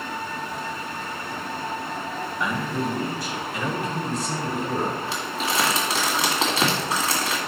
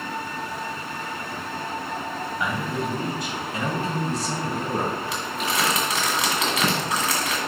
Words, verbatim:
and they reach around the December era.